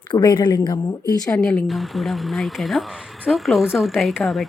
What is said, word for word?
కుబేరలింగము, ఈశాన్యలింగం కూడా ఉన్నాయి కదా. సో క్లోజ్ అవుతాయి కాబట్టి